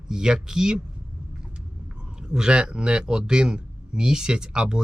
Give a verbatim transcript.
які вже не один місяць або